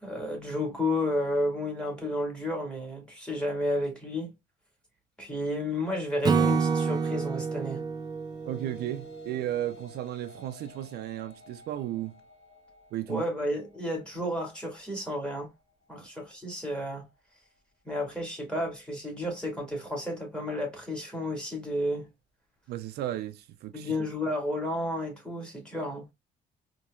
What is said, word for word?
Heu, Djoko, heu, bon, il est un peu dans le dur, mais tu sais jamais avec lui. Puis moi, je verrais bien une petite surprise, moi, cette année. Ok, ok. Et euh, concernant les Français, tu penses qu'il y a un, il y a un petit espoir ou pas du tout? Ouais, bah, il y, y a toujours Arthur Fils en vrai, hein. Arthur Fils, euh, mais après, je sais pas, parce que c'est dur, tu sais, quand t'es français, t'as pas mal la pression aussi de, Bah, c'est ça, il faut que de tu. bien jouer à Roland et tout, c'est dur, hein.